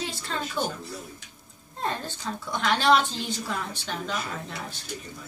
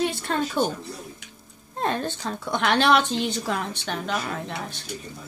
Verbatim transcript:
think it's kind of cool. Yeah, it is kind of cool. I know how to use a grindstone, don't I, guys?